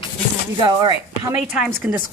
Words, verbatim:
Mm-hmm. You go, all right, how many times can this